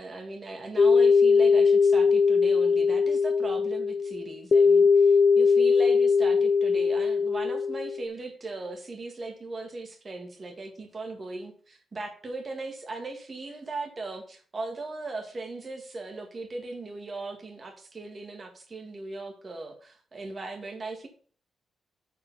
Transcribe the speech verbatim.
I mean, I, now I feel like I should start it today only. That is the problem with series. I mean, you feel like you start it today. And one of my favorite uh, series, like you also, is Friends. Like I keep on going back to it, and I s- and I feel that uh, although uh, Friends is uh, located in New York, in upscale, in an upscale New York uh, environment, I feel